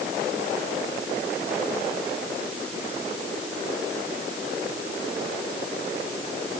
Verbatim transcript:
(no speech)